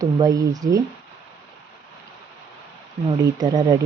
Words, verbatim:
ತುಂಬ ಈಸಿ ನೋಡಿ. ಈ ಥರ ರೆಡಿ